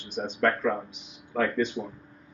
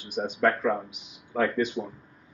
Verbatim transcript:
as backgrounds like this one.